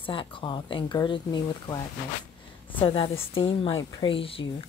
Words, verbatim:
sackcloth and girded me with gladness, so that esteem might praise you